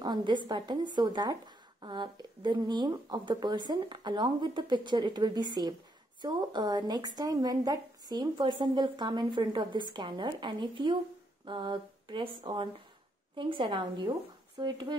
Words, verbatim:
on this button so that uh, the name of the person along with the picture, it will be saved. So uh, next time when that same person will come in front of the scanner, and if you uh, press on things around you, so it will